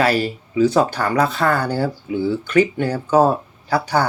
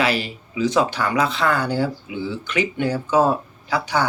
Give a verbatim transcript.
ใจหรือสอบถามราคานะครับหรือคลิปนะครับก็ทักทาย